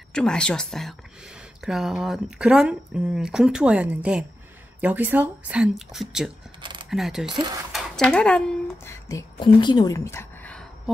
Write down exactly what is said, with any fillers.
좀 아쉬웠어요. 그런 그런 음, 궁투어였는데 여기서 산 굿즈 하나 둘 셋 짜라란 네 공기놀이입니다.